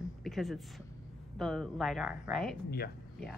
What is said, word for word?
because it's the LiDAR, right? Yeah. Yeah.